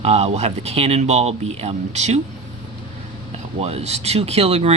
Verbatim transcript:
Uh, we'll have the Cannonball B M two. That was two kilograms.